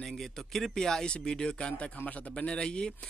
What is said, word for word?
तो कृपया इस वीडियो के अंत तक हमारे साथ बने रहिए।